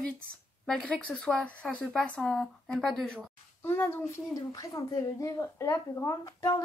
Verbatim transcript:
vite, malgré que ce soit, ça se passe en même pas deux jours. On a donc fini de vous présenter le livre La plus grande perle de